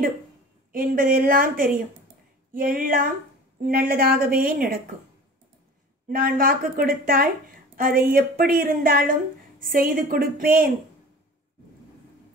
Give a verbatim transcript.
என்பதெல்லாம் தெரியும். எல்லாம் நல்லதாகவே நடக்கும். நான் வாக்கு கொடுத்தால் அதை எப்படி இருந்தாலும் செய்து கொடுப்பேன்